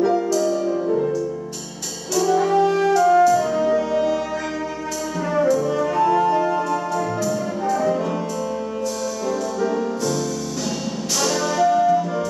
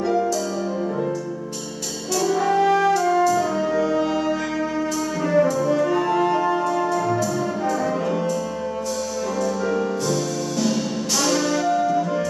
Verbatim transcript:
(no speech)